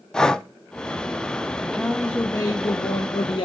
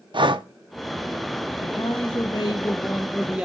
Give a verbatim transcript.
How do they get on to the